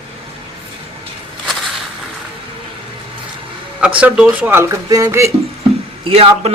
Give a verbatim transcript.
अक्सर दोस्तों सवाल करते हैं कि ये आप